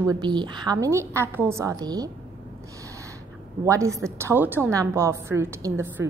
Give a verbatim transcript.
would be how many apples are there? What is the total number of fruit in the fruit